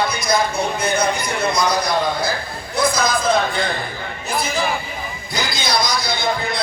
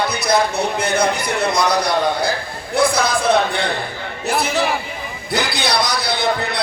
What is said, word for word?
चार बहुत बेरहमी से जो मारा जा रहा है वो सरासर अन्याय है। उसी दिन दिल की आवाज आई और फिर मैं